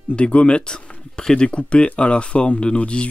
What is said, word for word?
Des gommettes prédécoupées à la forme de nos dix-huit